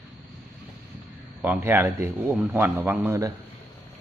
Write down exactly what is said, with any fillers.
ของแท้เลยติโอ้มันห่อนระวังมือเด้อ